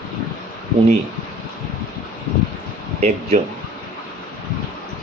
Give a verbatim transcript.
উনি একজন